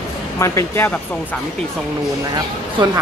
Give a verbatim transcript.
มันเป็นแก้วแบบทรงสามมิติทรงนูนนะครับส่วน